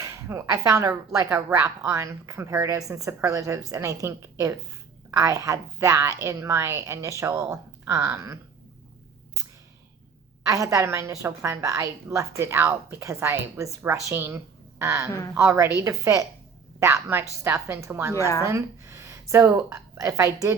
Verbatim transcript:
I found a like a wrap on comparatives and superlatives, and I think if I had that in my initial, um, I had that in my initial plan, but I left it out because I was rushing um, hmm. already to fit that much stuff into one yeah. lesson. So if I did